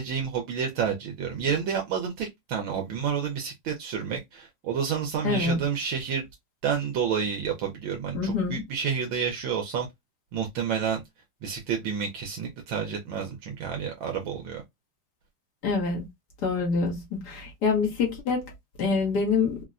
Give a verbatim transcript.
yapabileceğim hobileri tercih ediyorum. Yerinde yapmadığım tek bir tane hobim var. O da bisiklet sürmek. O da sanırsam Evet. yaşadığım şehirden dolayı yapabiliyorum. Hani Hı çok hı. büyük bir şehirde yaşıyor olsam muhtemelen bisiklet binmeyi kesinlikle tercih etmezdim. Çünkü her yer araba oluyor. Evet. Doğru diyorsun. Ya bisiklet e, benim